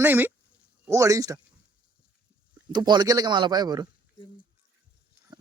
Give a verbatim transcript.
नाही मी उघड इंस्टा तू फॉलो केलं का मला पाय बरं